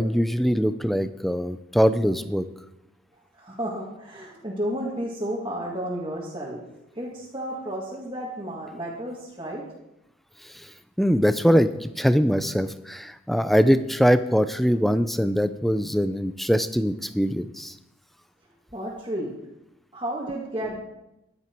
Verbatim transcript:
Usually look like uh, toddlers work. Don't be so hard on yourself. It's the process that ma- matters, right? Hmm, that's what I keep telling myself. Uh, I did try pottery once, and that was an interesting experience. Pottery. How did get